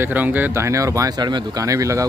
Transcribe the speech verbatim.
देख रहे होंगे दाहिने और बाएं साइड में दुकानें भी लगा